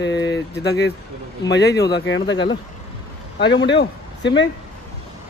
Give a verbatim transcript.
ਜਿੱਦਾਂ ਕਿ ਮਜ਼ਾ ਹੀ ਨਹੀਂ ਆਉਂਦਾ ਕਹਿਣ ਦਾ ਗੱਲ। ਆ ਜਾਓ ਮੁੰਡਿਓ। ਸਿਮੇ